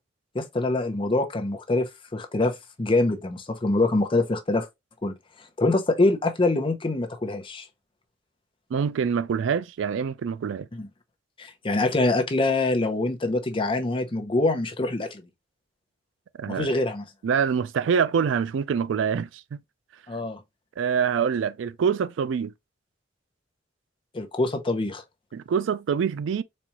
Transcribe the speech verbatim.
يا اسطى لا لا الموضوع كان مختلف اختلاف جامد يا مصطفى، الموضوع كان مختلف اختلاف كل. طب انت اصلا ايه الاكله اللي ممكن ما تاكلهاش؟ ممكن ما اكلهاش؟ يعني ايه ممكن ما اكلهاش؟ يعني اكله اكله لو انت دلوقتي جعان وهايت من الجوع مش هتروح للاكله دي، مفيش آه. غيرها مثلا. لا المستحيل اكلها، مش ممكن ما اكلهاش. اه. آه هقول لك الكوسه الطبيخ. الكوسه الطبيخ. الكوسه الطبيخ دي